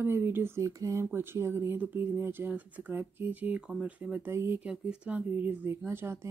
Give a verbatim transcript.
हमें वीडियोस देख रहे हैं, हमको अच्छी लग रही है तो प्लीज़ मेरा चैनल सब्सक्राइब कीजिए। कमेंट्स में बताइए कि आप किस तरह की वीडियोस देखना चाहते हैं।